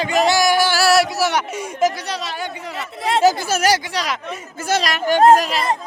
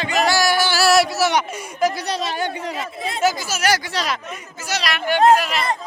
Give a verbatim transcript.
Kusara, kusara, kusara, kusara, kusara, kusara, kusara.